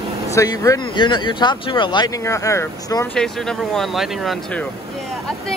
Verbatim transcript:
So you've ridden, your, your top two are Lightning Run, or Storm Chaser number one, Lightning Run two. Yeah, I think.